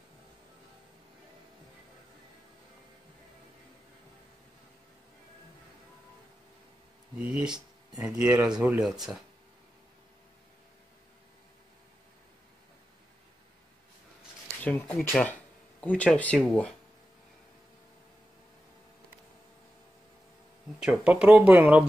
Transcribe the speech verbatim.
Есть где разгуляться. В общем, куча, куча всего. Ну что, попробуем работать.